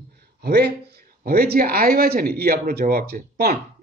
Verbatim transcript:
હવે હવે જે આ આવ્યા છે ને એ આપણો જવાબ છે, પણ